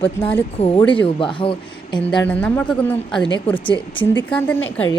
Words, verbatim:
മുപ്പത്തിനാല് കോടി രൂപ. ഹോ, എന്താണ് നമ്മൾക്കൊന്നും അതിനെക്കുറിച്ച് ചിന്തിക്കാൻ തന്നെ കഴിയും.